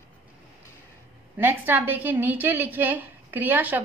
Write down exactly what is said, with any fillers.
next आप देखिए नीचे लिखे क्रिया शब्द